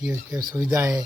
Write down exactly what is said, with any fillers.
की उसकी सुविधा है